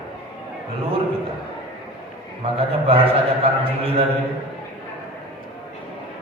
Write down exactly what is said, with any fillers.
leluhur kita. Makanya bahasanya Kang Juli tadi,